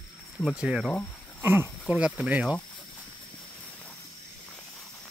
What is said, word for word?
気持ちいいやろ転がってもええよ。